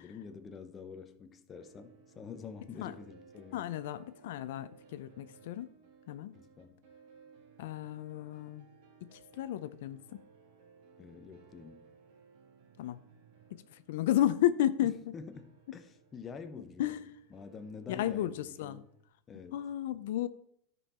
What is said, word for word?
ya da biraz daha uğraşmak istersen sana zaman Bir tane, verebilirim. bir Sorun yok. tane daha, bir tane daha fikir yürütmek istiyorum. Hemen. Lütfen. Ee, ikizler olabilir misin? Ee, yok değilim. Tamam. Hiçbir fikrim yok o zaman. Yay burcu. Madem neden Yay yay burcu? burcusun. Evet. Aa, bu